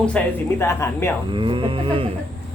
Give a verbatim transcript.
ต้องใส่สิมีแต่อาหารแมว